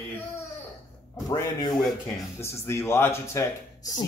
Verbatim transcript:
a brand new webcam. This is the Logitech C